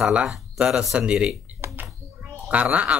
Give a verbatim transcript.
salah tersendiri. Karena